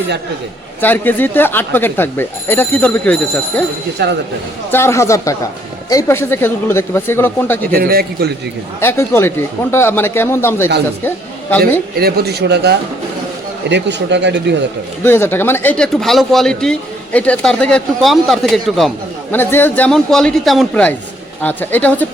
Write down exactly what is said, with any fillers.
চার কেজিতে আট প্যাকেট থাকবে। এটা কি দর বিক্রি হইতেছে আজকে? চার হাজার টাকা। চার হাজার টাকা। এই পাশে যে খেজুরগুলো দেখতে পাচ্ছি এগুলো কোনটা কি খেজুর? একই কোয়ালিটির খেজুর। একই কোয়ালিটি। কোনটা মানে কেমন দাম যাইতেছে আজকে? কালমি এটা পঁচিশশো টাকা, এটা একুশশো টাকা, এটা দুই হাজার টাকা। দুই হাজার টাকা। মানে এটা একটু ভালো কোয়ালিটি, এটা তার থেকে একটু কম, তার থেকে একটু কম, মানে যে যেমন কোয়ালিটি তেমন প্রাইস। আচ্ছা, এটা হচ্ছে